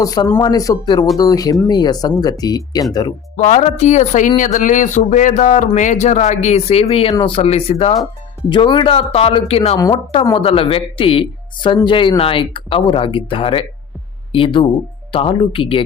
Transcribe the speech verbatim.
ಸನ್ಮಾನಿಸುತ್ತಿರುವುದು ಹೆಮ್ಮೆಯ ಸಂಗತಿ ಎಂದರು. ಭಾರತೀಯ ಸೈನ್ಯದಲ್ಲಿ ಸುಬೇದಾರ್ ಮೇಜರ್ ಆಗಿ ಸೇವೆಯನ್ನು ಸಲ್ಲಿಸಿದ ಜೊಯಿಡಾ ತಾಲೂಕಿನ ಮೊಟ್ಟ ಮೊದಲ ವ್ಯಕ್ತಿ ಸಂಜಯ್ ನಾಯ್ಕ್ ಅವರಾಗಿದ್ದಾರೆ. ಇದು ತಾಲೂಕಿಗೆ